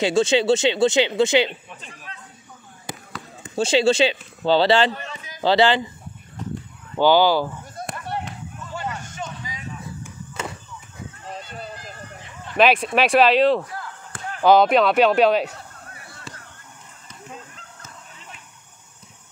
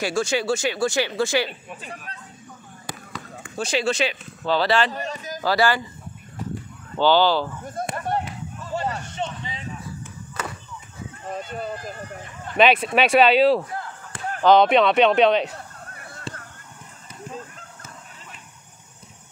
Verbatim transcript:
Okay, good shape, good shape, good shape, good shape. Good shape, good shape. Wow, well done. Well done. Wow. Max, Max, where are you? Oh, 不用啊，不用，不用 Max。